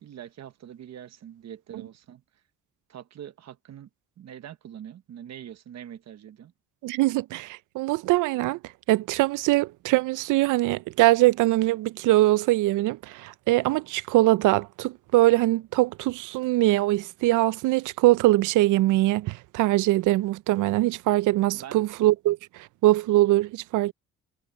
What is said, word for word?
illaki haftada bir yersin diyette de olsan. Tatlı hakkını neyden kullanıyorsun? Ne, ne yiyorsun? Ne yemeyi tercih ediyorsun? Muhtemelen ya tiramisu tiramisu'yu hani gerçekten hani bir kilo olsa yiyebilirim. E, ama çikolata tut böyle hani tok tutsun diye o isteği alsın diye çikolatalı bir şey yemeyi tercih ederim muhtemelen. Hiç fark etmez. Ben Spoonful olur, waffle olur hiç fark